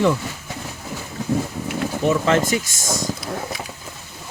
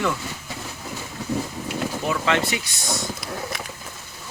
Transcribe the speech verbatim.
No. four, five, six.